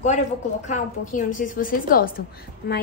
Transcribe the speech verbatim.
Agora eu vou colocar um pouquinho, não sei se vocês gostam, mas